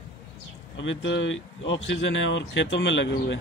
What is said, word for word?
अभी तो off season है और खेतों में लगे हुए हैं।